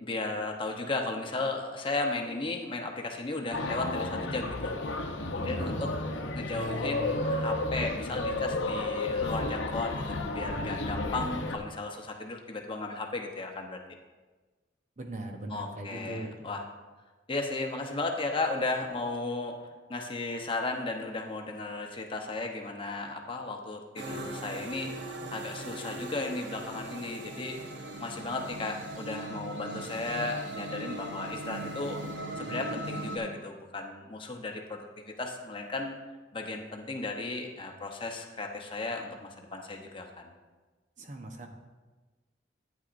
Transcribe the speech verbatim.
Biar tahu juga kalau misal saya main ini, main aplikasi ini udah lewat dari satu jam gitu. Kemudian untuk ngejauhin HP misal dicas di luar jangkauan gitu, biar nggak gampang kalau misal susah tidur tiba-tiba ngambil HP gitu ya kan berarti? Benar benar, kayak Oke, gitu. wah, iya sih makasih banget ya Kak, udah mau ngasih saran dan udah mau denger cerita saya gimana, apa, waktu tidur saya ini agak susah juga ini belakangan ini. Jadi makasih banget nih Kak, udah mau bantu saya nyadarin bahwa istirahat itu sebenarnya penting juga gitu, bukan musuh dari produktivitas, melainkan bagian penting dari, eee, proses kreatif saya untuk masa depan saya juga kan. Sama-sama.